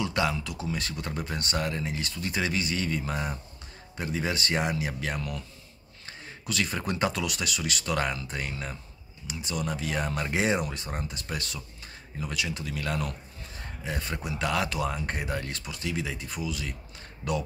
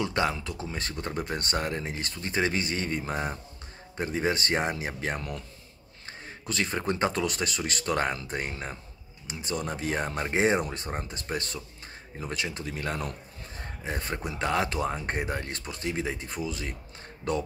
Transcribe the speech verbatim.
soltanto, come si potrebbe pensare, negli studi televisivi, ma per diversi anni abbiamo così frequentato lo stesso ristorante in, in zona via Marghera, un ristorante spesso il Novecento di Milano eh, frequentato anche dagli sportivi, dai tifosi dopo